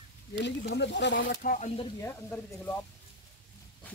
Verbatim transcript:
ये नहीं कि हमने दोहरा बांध रखा, अंदर भी है, अंदर भी देख लो आप।